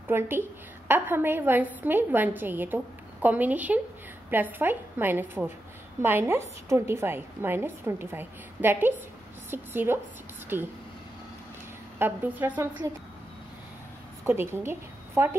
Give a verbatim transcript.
Twenty. अब हमें once में वन चाहिए, तो combination plus five minus four minus twenty five minus twenty five that is six zero sixty. अब दूसरा सम्स इसको देखेंगे। फोर्टी